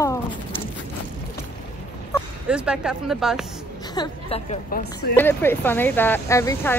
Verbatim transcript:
Oh. It was Becca from the bus. Becca bus. Yeah. Isn't it pretty funny that every time